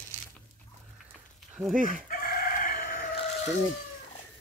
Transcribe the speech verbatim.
เฮ้ยตรงนี้